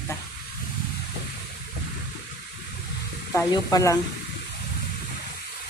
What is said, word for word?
Tayo pa lang.